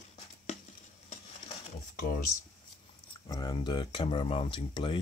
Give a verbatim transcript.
of course, and the camera mounting plate.